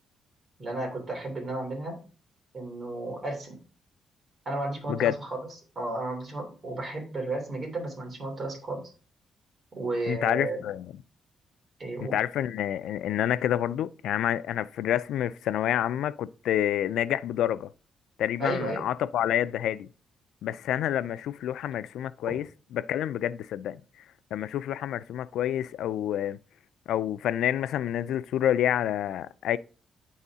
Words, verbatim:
اللي انا كنت احب ان انا اعملها انه ارسم. انا ما عنديش موهبه رسم بجد؟ خالص، اه انا ما عنديش موهبة- وبحب الرسم جدا، بس ما عنديش موهبه رسم خالص. و انت عارف إيه، انت و- عارف ان ان انا كده برضو، يعني انا أنا في الرسم في ثانويه عامه كنت ناجح بدرجه ايوه تقريبا، ايوه. عطف عليا اداها لي. بس انا لما اشوف لوحه مرسومه كويس، بتكلم بجد صدقني، لما اشوف لوحه مرسومه كويس او او فنان مثلا منزل صوره ليه على اي